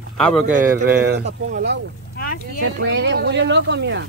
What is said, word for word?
Ah, porque... Re... tapón al agua. Ah, sí. Se puede, Julio loco, mira.